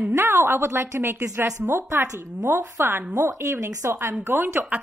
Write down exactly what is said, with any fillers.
Now I would like to make this dress more party, more fun, more evening. So I'm going to